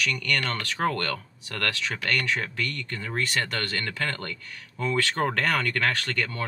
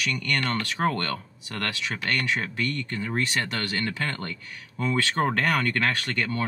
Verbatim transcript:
in on the scroll wheel. So that's trip A and trip B. You can reset those independently. When we scroll down, you can actually get more